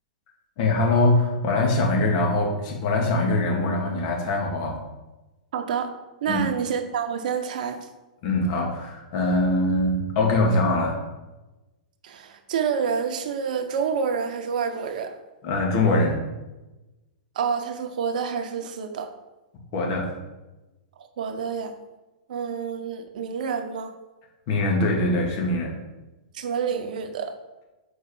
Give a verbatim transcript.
哎，Hello，我来想一个，然后我来想一个人物，然后你来猜好不好？好的，那你嗯先想，我先猜。嗯，好，嗯，OK，我想好了。这个人是中国人还是外国人？嗯，中国人，哦，他是活的还是死的？我的活的呀。嗯，名人吗？名人，对对对，是名人。什么领域的？